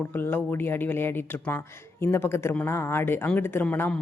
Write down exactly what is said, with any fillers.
ஃபுல்லாக ஓடி ஆடி விளையாடிட்டு இருப்பான். இந்த பக்கம் திரும்பினா ஆடு, அங்கிட்டு திரும்பினா